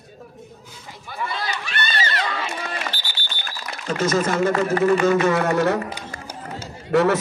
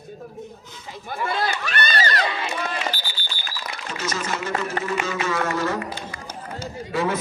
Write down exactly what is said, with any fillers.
अतिशय चांगल्या पद्धतीने गेम घेऊन आलेला